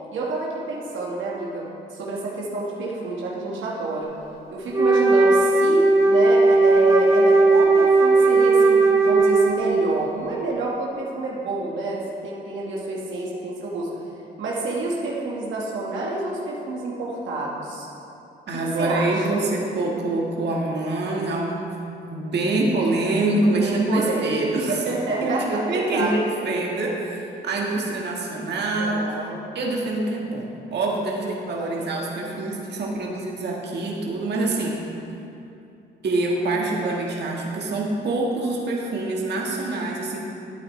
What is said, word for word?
E eu tava aqui pensando, né, amiga, sobre essa questão de perfume, já que a gente adora. Eu fico imaginando se, né, é, qual perfume seria, assim, vamos dizer assim, melhor. Não é melhor porque o perfume é bom, né? Você tem, tem ali a sua essência, tem seu gosto. Mas seria os perfumes nacionais ou os perfumes importados? O que que você Agora aí acha? você co- colocou a mão em algo bem polêmico, Bem mexendo nos polêmico. dedos. Porque quem Tá. defenda a indústria nacional, Aham. eu defendo que é bom. Óbvio que a gente tem que valorizar os perfumes que são produzidos aqui e tudo, mas assim, eu particularmente acho que são poucos os perfumes nacionais, assim,